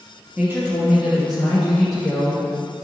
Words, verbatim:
Nature told me that it was my duty to go.